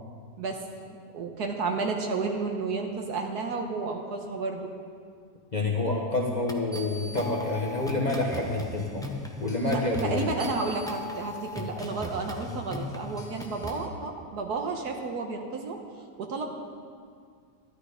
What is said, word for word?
بس وكانت عمالة تشاور له إنه ينقذ أهلها وهو أنقذها برضه. يعني هو أنقذها وترك أهلها ولا ما لحق ينقذهم ولا ما لا جابهم؟ تقريبا أنا هقول لك هفتكر لا الغلط أنا قلت غلط. هو كان باباها باباها شافه وهو بينقذهم وطلب